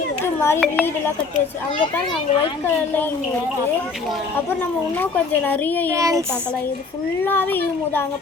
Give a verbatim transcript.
மாதிரி வீடெல்லாம் கட்டி வச்சு அங்கே பாருங்க அங்கே ஒயிட் கலரில் ஈமு இருக்குது. அப்புறம் நம்ம இன்னும் கொஞ்சம் நிறைய ஈமு பார்க்கலாம். இது ஃபுல்லாகவே ஈமு தான். அங்கே